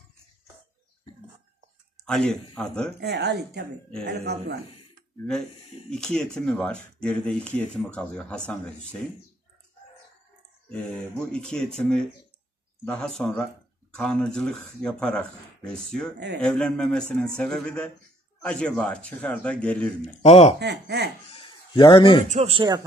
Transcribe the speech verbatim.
Ali adı. E, Ali tabii. Ee, Ali Kaldıvan. Ve iki yetimi var. Geride iki yetimi kalıyor, Hasan ve Hüseyin. Ee, bu iki yetimi daha sonra kanıcılık yaparak besliyor. Evet. Evlenmemesinin sebebi de acaba çıkar da gelir mi? Aa. He, he. Yani çok şey yapar.